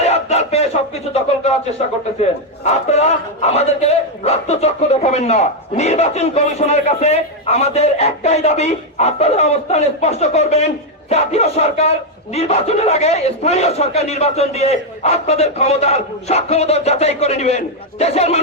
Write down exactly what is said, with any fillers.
আপনার পেয়ে সবকিছু দখল করার চেষ্টা করতেছেন। আপনারা আমাদেরকে রক্তচক্ষু দেখাবেন না। নির্বাচন কমিশনের কাছে আমাদের একটাই দাবি, আপনাদের অবস্থান স্পষ্ট করবেন। জাতীয় সরকার নির্বাচনের আগে স্থানীয় সরকার নির্বাচন দিয়ে আপনাদের ক্ষমতার সক্ষমতা যাচাই করে নেবেন। দেশের